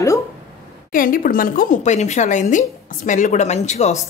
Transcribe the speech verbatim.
Okay అండి, ఇప్పుడు మనకు ముప్పై నిమిషాలు అయింది. స్మెల్ కూడా మంచిగా వస్తుంది.